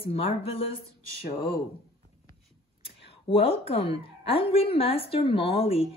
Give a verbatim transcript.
Marvelous show. Welcome, Angry Master Molly.